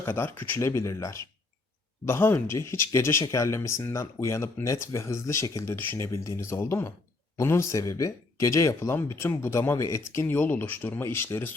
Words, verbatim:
kadar küçülebilirler. Daha önce hiç gece şekerlemesinden uyanıp net ve hızlı şekilde düşünebildiğiniz oldu mu? Bunun sebebi gece yapılan bütün budama ve etkin yol oluşturma işleri